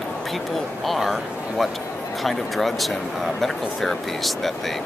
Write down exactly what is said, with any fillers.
People are what kind of drugs and uh, medical therapies that they